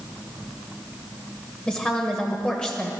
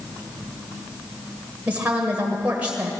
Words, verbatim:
Miss Hallam is on the porch, sir.